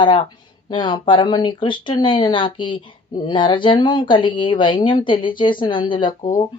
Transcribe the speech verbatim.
పరమ నికృష్టునైన నాకి నరజన్మం కలిగి వైన్యం తెలియచేసినందులకు